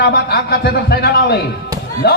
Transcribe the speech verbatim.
Sahabat angkat center Zainal Ali.